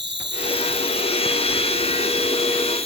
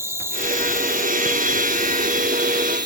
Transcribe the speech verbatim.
(no speech)